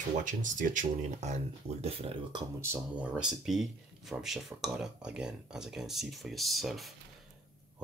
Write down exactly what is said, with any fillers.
for watching. Stay tuned in, and we'll definitely will come with some more recipe from Chef Ricardo again, as you can see it for yourself.